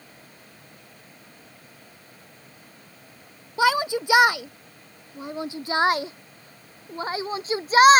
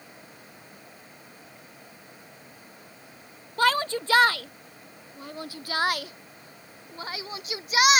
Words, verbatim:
Why won't you die? Why won't you die? Why won't you die?